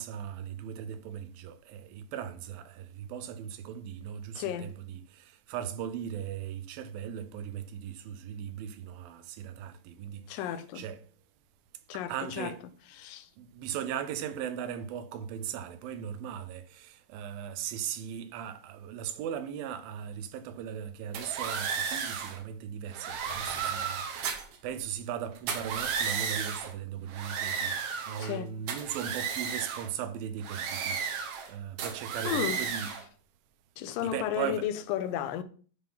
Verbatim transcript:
alle due tre del pomeriggio e pranza, riposati un secondino, giusto sì. il tempo di far sbollire il cervello e poi rimettiti su sui libri fino a sera tardi, quindi certo, cioè, certo, anche, certo. bisogna anche sempre andare un po' a compensare, poi è normale, uh, se si ha, la scuola mia ha, rispetto a quella che adesso ha figli sicuramente diversa, penso si vada a puntare un attimo, almeno io sto vedendo con i miei nipoti, a sì. un uso un po' più responsabile dei compiti, uh, per cercare mm. di Ci sono Dipende, pareri poi... discordanti.